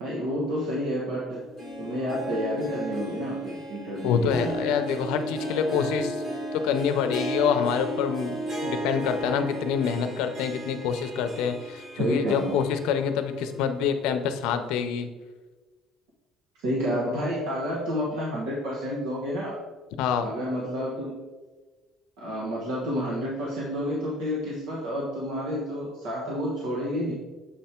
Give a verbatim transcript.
भाई वो तो सही है बट तुम्हें यार तैयारी करनी होगी ना फिर वो इंटरव्यू तो के है लिए। यार, देखो हर चीज़ के लिए कोशिश तो करनी पड़ेगी, और हमारे ऊपर डिपेंड करता है ना, हम कितनी मेहनत करते हैं, कितनी कोशिश करते हैं। सही क्योंकि कहा। जब कोशिश करेंगे तभी किस्मत भी एक टाइम पे साथ देगी। सही कहा भाई, अगर तुम अपना हंड्रेड परसेंट दोगे ना, हाँ। अगर मतलब तुम अ, मतलब तुम हंड्रेड परसेंट दोगे तो फिर किस्मत और तुम्हारे जो साथ है वो छोड़ेगी नहीं।